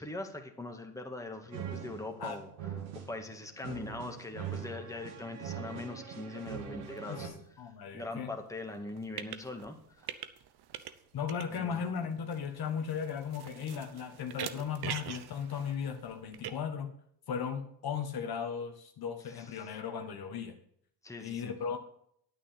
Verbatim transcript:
frío hasta que conoce el verdadero frío pues, de Europa ah. o, o países escandinavos que ya, pues, ya, ya directamente están a menos quince, menos veinte grados. Oh, gran bien. Parte del año y ni ven el sol, ¿no? No, claro, es que además era una anécdota que yo echaba mucho allá, que era como que hey, la, la temperatura más baja que yo he estado en toda mi vida hasta los veinticuatro fueron once grados, doce en Río Negro cuando llovía. Sí, sí, y de pronto